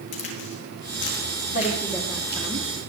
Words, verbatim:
Mari kita pasang.